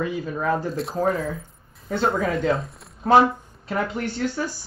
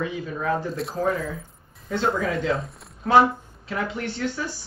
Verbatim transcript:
He even rounded the corner. Here's what we're gonna do. Come on, can I please use this?